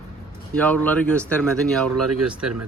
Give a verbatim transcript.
Yavruları göstermedin, yavruları göstermedin.